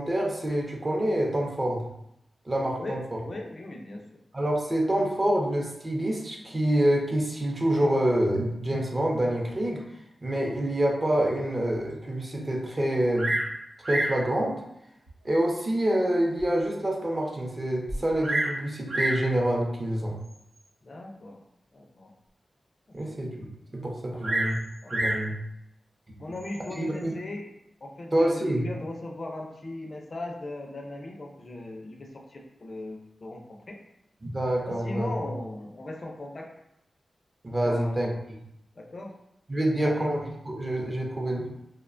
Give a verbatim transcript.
Terre, c'est, tu connais Tom Ford, la marque Oui, Tom Ford. oui, oui, oui, bien sûr. Alors, c'est Tom Ford, le styliste, qui, euh, qui style toujours euh, James Bond, Daniel Craig, mais il n'y a pas une euh, publicité très, très flagrante. Et aussi, euh, il y a juste l'Aston Martin, c'est ça les deux publicités générales qu'ils ont. D'accord, d'accord. Et c'est tout. C'est pour ça que j'ai que j'ai- Mon ami, je dois te laisser. En fait, Toi je, je viens de aussi. recevoir un petit message de- d'un ami, donc je, je vais sortir pour le, le rencontrer. Euh, D'accord, Sinon, d'accord. on, on reste en contact, Vas-y, d'accord? t'inquiète. D'accord? Je vais te dire Allez, comment j'ai j'ai trouvé le